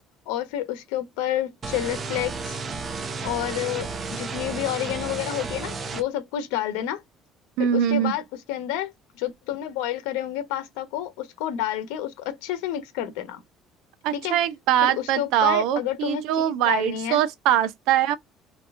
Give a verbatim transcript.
और फिर उसके ऊपर चिली फ्लेक्स और जितनी भी ऑरिगेनो वगैरह होती है ना, वो सब कुछ डाल देना। फिर हम्म उसके हम्म हम्म। बाद उसके अंदर जो तुमने बॉईल करे होंगे पास्ता को, उसको डाल के उसको अच्छे से मिक्स कर देना। ठीक है। अच्छा एक फिर बात उसके ऊपर बताओ अगर कि तुम्हें जो चीज व्हाइट डालनी है, सॉस पास्ता है